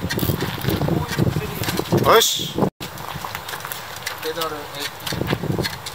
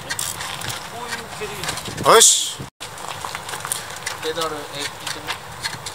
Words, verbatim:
Hush!